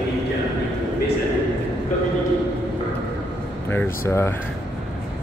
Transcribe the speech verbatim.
There's uh,